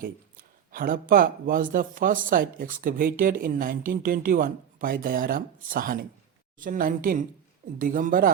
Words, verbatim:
Okay. Harappa was the first site excavated in nineteen twenty-one by Dayaram Sahani. Question nineteen. Digambara